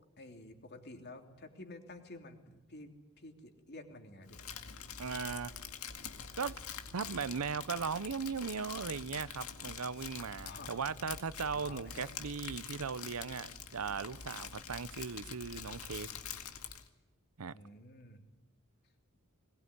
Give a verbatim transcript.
ไอ้ปกติแล้วถ้าพี่ไม่ได้ตั้งชื่อมันพี่พี่เรียกมันยังไงดิอ่าก็ถ้าแบบแมวก็ร้องเมี้ยวเมี้ยวเมี้ยวอะไรเงี้ยครับมันก็วิ่งมาแต่ว่าถ้าถ้าเจ้าหนูแก๊สบี้ที่เราเลี้ยงอ่ะจะลูกสาวเขาตั้งชื่อชื่อน้องเค้กฮะ